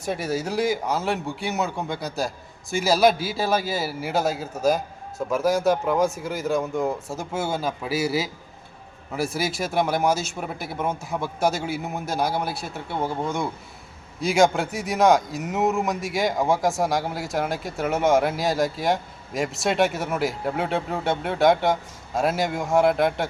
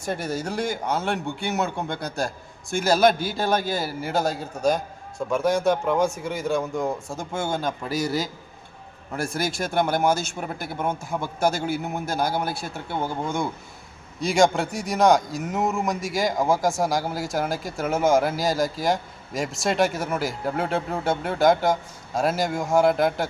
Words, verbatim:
Set ಇದೆ. ಇದರಲ್ಲಿ online booking ಮಾಡ್ಕೊಬೇಕಂತೆ. So ಇಲ್ಲಿ ಎಲ್ಲ ಡೀಟೇಲ್ ಆಗಿ ನೀಡಲಾಗಿರ್ತದೆ. ಸೊ ಬರ್ತಕ್ಕಂಥ ಪ್ರವಾಸಿಗರು ಇದರ ಒಂದು ಸದುಪಯೋಗವನ್ನು ಪಡೆಯಿರಿ. ನೋಡಿ, ಶ್ರೀ ಕ್ಷೇತ್ರ ಮಲೆಮಹದೇಶ್ವರ ಬೆಟ್ಟಕ್ಕೆ ಬರುವಂತಹ ಭಕ್ತಾದಿಗಳು ಇನ್ನು ಮುಂದೆ ನಾಗಮಲೆ ಕ್ಷೇತ್ರಕ್ಕೆ ಹೋಗಬಹುದು. ಈಗ ಪ್ರತಿದಿನ ಇನ್ನೂರು ಮಂದಿಗೆ ಅವಕಾಶ ನಾಗಮಲೆಗೆ ಚಾರಣಕ್ಕೆ ತೆರಳಲು ಅರಣ್ಯ ಇಲಾಖೆಯ ವೆಬ್ಸೈಟ್ ಹಾಕಿದ್ದಾರೆ ನೋಡಿ, ಡಬ್ಲ್ಯೂ ಡಬ್ಲ್ಯೂ ಡಬ್ಲ್ಯೂ ಡಾಟ್ ಅರಣ್ಯ ವಿಹಾರ ಡಾಟ್